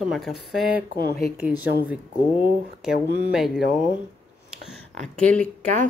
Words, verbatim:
Tomar café com requeijão Vigor, que é o melhor. Aquele café